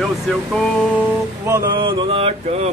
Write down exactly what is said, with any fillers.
Eu seu corpo rolando na cama.